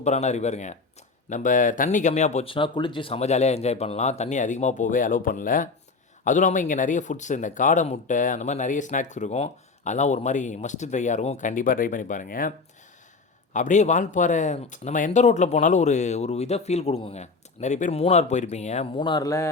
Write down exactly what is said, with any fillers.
சூப்பரான ரிவருங்க. நம்ம தண்ணி கம்மியாக போச்சுன்னா குளித்து செம ஜாலியாக என்ஜாய் பண்ணலாம். தண்ணி அதிகமாக போகவே அலோவ் பண்ணல. அதுவும் இல்லாமல் இங்கே நிறைய ஃபுட்ஸ், இந்த காடை முட்டை அந்த மாதிரி நிறைய ஸ்நாக்ஸ் இருக்கும். அதெல்லாம் ஒரு மாதிரி மஸ்ட் ட்ரையாக இருக்கும். கண்டிப்பாக ட்ரை பண்ணி பாருங்கள். அப்படியே வால்பாறை நம்ம எந்த ரோட்டில் போனாலும் ஒரு ஒரு இதை ஃபீல் கொடுக்குங்க. நிறைய பேர் மூணார் போயிருப்பீங்க. மூணாரில்